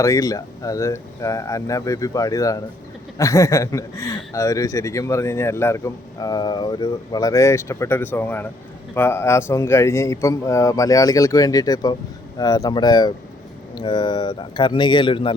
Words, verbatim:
അറിയില്ല, അത് അന്ന ബേബി പാടിയതാണ്. അതൊരു ശരിക്കും പറഞ്ഞു കഴിഞ്ഞാൽ എല്ലാവർക്കും ഒരു വളരെ ഇഷ്ടപ്പെട്ട ഒരു സോങ്ങാണ്. അപ്പോൾ ആ സോങ് കഴിഞ്ഞ് ഇപ്പം മലയാളികൾക്ക് വേണ്ടിയിട്ട് ഇപ്പോൾ നമ്മുടെ കർണികയിൽ ഒരു നല്ല